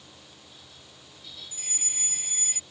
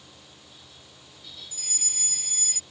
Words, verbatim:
(no speech)